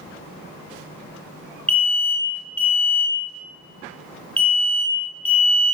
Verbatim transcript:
(no speech)